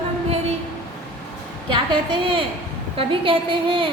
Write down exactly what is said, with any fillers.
मेरी क्या कहते हैं, कभी कहते हैं